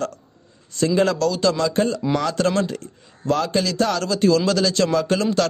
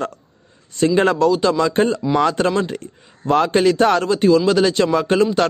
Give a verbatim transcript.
சிங்கள பௌத்த மக்கள் மாத்திரமன்றி வாக்களித்த அறுபத்தி ஒன்பது லட்சம் மக்களும்